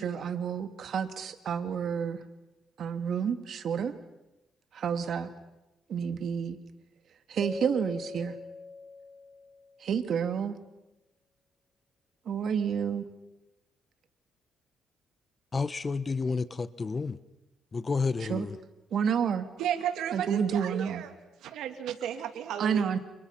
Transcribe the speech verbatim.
I will cut our uh, room shorter. How's that? Maybe, hey, Hillary's here. Hey, girl. How are you? How short do you want to cut the room? But go ahead, Hillary. Sure. One hour. You can't cut the room. Like I just got here. I just want to say happy Halloween. I know.